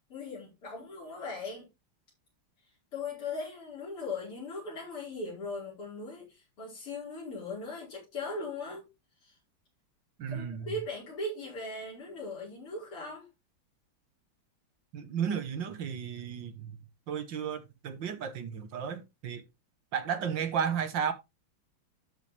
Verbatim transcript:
Nguy hiểm một đống luôn á bạn. Tôi tôi thấy núi lửa dưới nước nó đã nguy hiểm rồi, mà còn núi còn siêu núi lửa nữa thì chắc chết luôn á. Không biết Ừm, bạn có biết gì về núi lửa ở dưới nước không? núi lửa dưới nước thì tôi chưa được biết và tìm hiểu tới, thì bạn đã từng nghe qua hay sao?